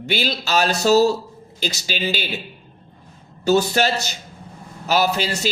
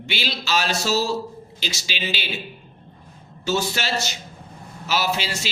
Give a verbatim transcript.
will also extended to such offensive